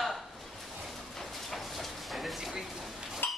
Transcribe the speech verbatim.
Ayan si Queen.